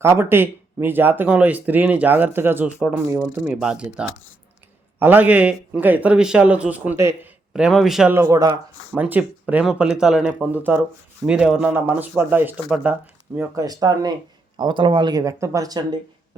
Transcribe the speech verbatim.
కాబట్టి మీ జాతకంలో ఈ స్త్రీని జాగ్రత్తగా చూసుకోవడం మీ వంతు మీ బాధ్యత. అలాగే ఇంకా ఇతర విషయాల్లో చూసుకుంటే ప్రేమ విషయాల్లో కూడా మంచి ప్రేమ ఫలితాలనే పొందుతారు. మీరు ఎవరినైనా మనసు పడ్డా ఇష్టపడ్డా మీ యొక్క ఇష్టాన్ని అవతల వాళ్ళకి వ్యక్తపరచండి.